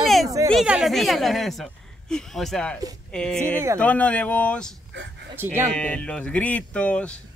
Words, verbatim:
Dígalo, dígalo. Es eso. O sea, eh, sí, tono de voz, eh, los gritos.